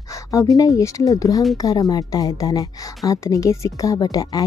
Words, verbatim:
ಅಭಿನಯ್ ಎಷ್ಟೆಲ್ಲ ದುರಹಂಕಾರ ಮಾಡ್ತಾ ಇದ್ದಾನೆ, ಆತನಿಗೆ ಸಿಕ್ಕಾಬಟ್ಟೆ